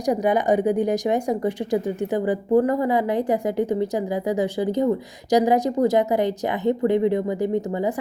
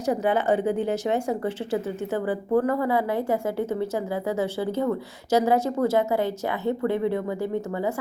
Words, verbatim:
चंद्राला अर्घ्य दिल्याशिवाय संकष्टी चतुर्थीचं व्रत पूर्ण होणार नाही. त्यासाठी तुम्ही चंद्राचं दर्शन घेऊन चंद्राची पूजा करायची आहे. पुढे व्हिडिओमध्ये मी तुम्हाला